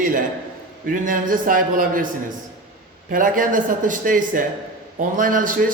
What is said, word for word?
ile ürünlerimize sahip olabilirsiniz. Perakende satışta ise online alışveriş